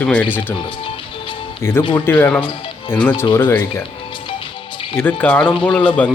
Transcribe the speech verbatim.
മേടിച്ചിട്ടുണ്ട്. ഇത് കൂട്ടി വേണം ഇന്ന് ചോറ് കഴിക്കാൻ. ഇത് കാണുമ്പോഴുള്ള ഭംഗി